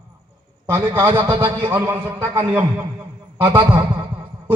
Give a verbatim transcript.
पहले कहा जाता था कि अनुवंशिकता का नियम आता था,